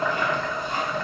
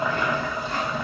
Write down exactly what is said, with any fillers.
(no speech)